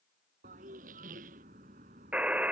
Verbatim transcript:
(no speech)